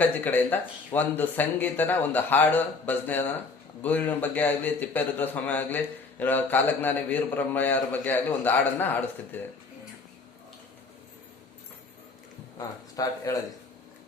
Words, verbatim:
ಅಜ್ಜಿ ಕಡೆಯಿಂದ ಒಂದು ಸಂಗೀತನ, ಒಂದು ಹಾಡು, ಭಜನೆನ ಗುರುವಿನ ಬಗ್ಗೆ ಆಗ್ಲಿ, ತಿಪ್ಪೇರುದ್ರ ಸ್ವಾಮಿ ಆಗ್ಲಿ, ಕಾಲಜ್ಞಾನಿ ವೀರಬ್ರಹ್ಮಯ್ಯರ ಬಗ್ಗೆ ಆಗ್ಲಿ ಒಂದು ಹಾಡನ್ನ ಹಾಡಿಸ್ತಿದ್ದೇನೆ. ಹಾ ಸ್ಟಾರ್ಟ್ ಹೇಳಜಿ.